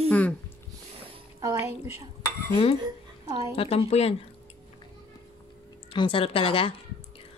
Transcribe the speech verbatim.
Hmm. Awahin ko siya. Hmm? Awahin Tatampo yan. Ang sarap talaga.